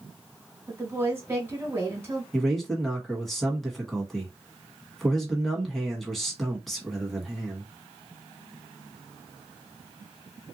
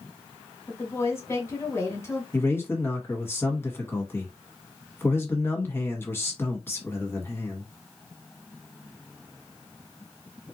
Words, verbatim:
But the boys begged her to wait until... He raised the knocker with some difficulty, for his benumbed hands were stumps rather than ham.